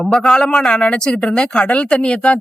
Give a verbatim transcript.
ரொம்ப காலமா நான் நினைச்சுக்கிட்டு இருந்தேன் கடல் தண்ணியை தான்